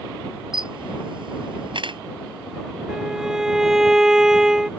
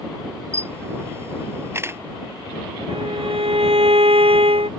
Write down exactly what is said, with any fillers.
(no speech)